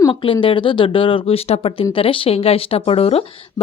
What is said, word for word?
ಮಕ್ಕಳಿಂದ ಹಿಡಿದು ದೊಡ್ಡವರವರೆಗೂ ಇಷ್ಟಪಟ್ಟು ತಿಂತಾರೆ. ಶೇಂಗಾ ಇಷ್ಟಪಡೋರು